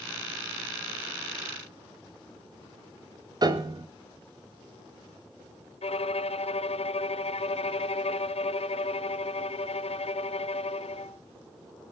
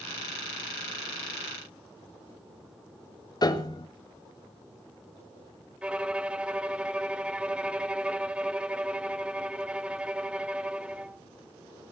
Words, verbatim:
(no speech)